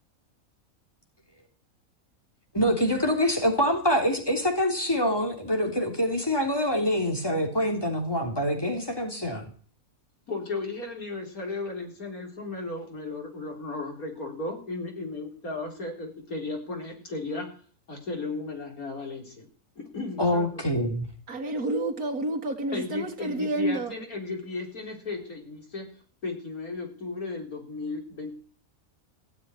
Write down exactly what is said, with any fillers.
No, que yo creo que es, Juanpa, es esa canción, pero creo que dices algo de Valencia. A ver, cuéntanos, Juanpa, ¿de qué es esa canción? Porque hoy es el aniversario de Valencia. Nelson me lo, me lo, lo- nos lo recordó y me, y me gustaba hacer, eh, quería poner, quería hacerle un homenaje a Valencia. Ok. A ver, grupo, grupo, que nos El, estamos G- el G P S perdiendo. tiene, el G P S tiene fecha y dice veintinueve de octubre del dos mil veinte.